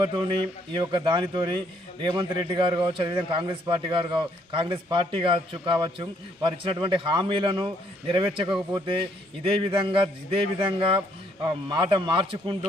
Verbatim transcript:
ఈ యొక్క దానితోని రేవంత్ రెడ్డి గారు కావచ్చు, అదేవిధంగా కాంగ్రెస్ పార్టీ గారు కాంగ్రెస్ పార్టీ కావచ్చు కావచ్చు వారు ఇచ్చినటువంటి హామీలను నెరవేర్చకపోతే ఇదే విధంగా ఇదే విధంగా మాట మార్చుకుంటూ